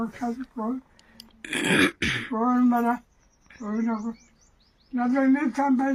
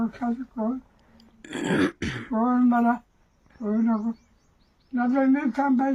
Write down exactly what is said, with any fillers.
Çocuklar, oğlum bana oyuna koy. Nadal ne tam ben